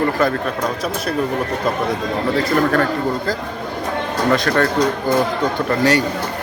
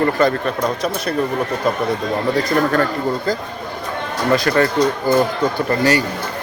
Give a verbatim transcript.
গরুগুলো প্রায় বিক্রয় করা হচ্ছে, আমরা সেই গরুগুলো তথ্য আপনাদের দেবো। আমরা দেখছিলাম এখানে একটি গরুকে, আমরা সেটা একটু তথ্যটা নেই।